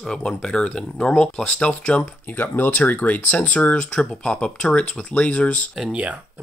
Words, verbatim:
uh, one better than normal, plus stealth jump. You've got military grade sensors, triple pop-up turrets with lasers, and yeah,